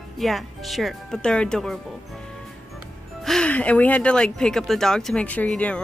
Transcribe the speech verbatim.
Yeah, sure, but they're adorable. And we had to like pick up the dog to make sure he didn't